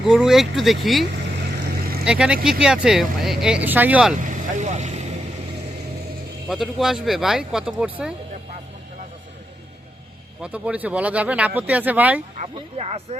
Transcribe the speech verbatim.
গরু একটু দেখি এখানে কি কি আছে। শাহিওয়াল কতটুকু আসবে ভাই? কত পড়ছে? কত পড়েছে বলা যাবে না? আপত্তি আছে ভাই? আপত্তি আছে।